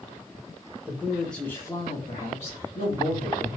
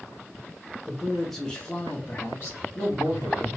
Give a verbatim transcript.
A bridge which flannel perhaps, not water.